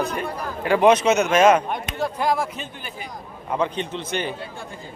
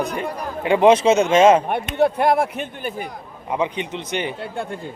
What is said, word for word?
এটা বয়স কয় দাঁত ভাইয়া? ভাই দুই দাঁত থেকে আবার খিল তুলেছে। আবার খিল তুলছে?